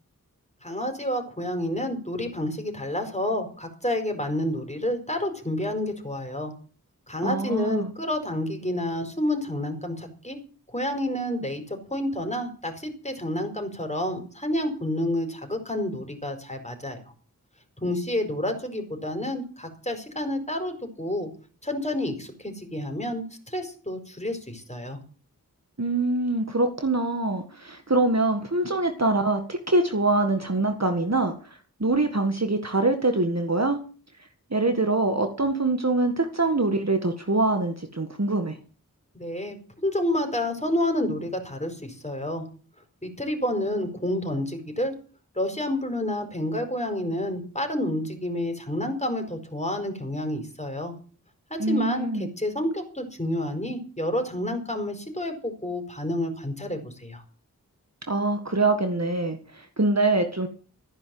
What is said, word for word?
강아지와 고양이는 놀이 방식이 달라서 각자에게 맞는 놀이를 따로 준비하는 게 좋아요. 강아지는 아, 끌어당기기나 숨은 장난감 찾기, 고양이는 네이처 포인터나 낚싯대 장난감처럼 사냥 본능을 자극하는 놀이가 잘 맞아요. 동시에 놀아주기보다는 각자 시간을 따로 두고 천천히 익숙해지게 하면 스트레스도 줄일 수 있어요. 음, 그렇구나. 그러면 품종에 따라 특히 좋아하는 장난감이나 놀이 방식이 다를 때도 있는 거야? 예를 들어 어떤 품종은 특정 놀이를 더 좋아하는지 좀 궁금해. 네, 품종마다 선호하는 놀이가 다를 수 있어요. 리트리버는 공 던지기를, 러시안 블루나 벵갈 고양이는 빠른 움직임의 장난감을 더 좋아하는 경향이 있어요. 하지만 음, 개체 성격도 중요하니 여러 장난감을 시도해보고 반응을 관찰해보세요. 아, 그래야겠네. 근데 좀